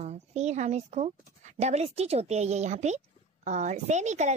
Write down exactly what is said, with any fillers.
फिर हम इसको डबल स्टिच होती है ये यहाँ पे और सेम ही कलर